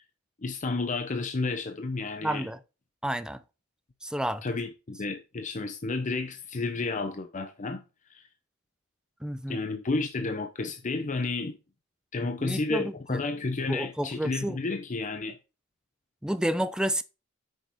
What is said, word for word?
İstanbul'da arkadaşımda yaşadım. Ben Yani de. Aynen. Sıra arkası. tabii ki de yaşamışsındır. Direkt Silivri'ye aldılar falan. Hı hı. Yani bu işte demokrasi değil ve hani Değil demokrasiyi de tabii o ki. kadar kötü Bu yöne otokrasi. çekilebilir ki yani Bu demokrasi